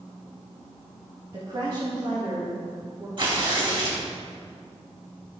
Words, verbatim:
The crash and clatter were quite frightening.